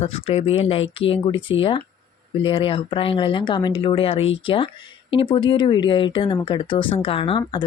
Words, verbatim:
Subscribe ചെയ്യുകയും like ചെയ്യുകയും കൂടി ചെയ്യുക. വിലയേറിയ അഭിപ്രായങ്ങളെല്ലാം കമൻറ്റിലൂടെ അറിയിക്കുക. ഇനി പുതിയൊരു വീഡിയോ ആയിട്ട് നമുക്ക് അടുത്ത ദിവസം കാണാം. അത്